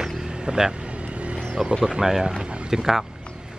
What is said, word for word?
rất đẹp ở khu vực này ở trên cao.